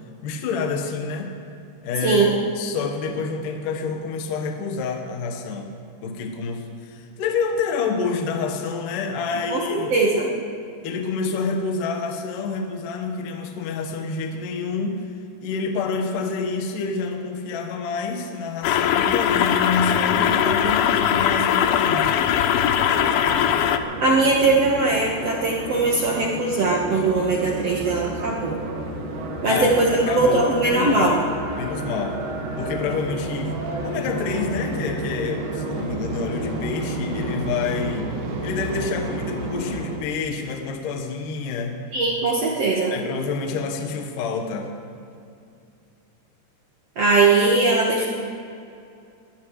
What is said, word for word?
misturada assim, né? É, Sim. só que depois de um tempo o cachorro começou a recusar a ração. Porque como devia alterar o gosto da ração, né? Com Aí certeza. ele começou a recusar a ração, recusar, não queria mais comer ração de jeito nenhum. E ele parou de fazer isso e ele já não confiava mais na ração. E a última ração ele parou de comer a ração também. A minha teve uma época até que começou a recusar quando o ômega três dela acabou. Mas Ah, depois ela voltou a acabou. comer normal. Menos mal. Porque provavelmente o ômega três, né? Que é, que é, se não me engano, óleo de peixe, ele vai. Ele deve deixar a comida com gostinho de peixe, mais gostosinha. Sim, com certeza. Aí provavelmente ela sentiu falta. Aí ela deixou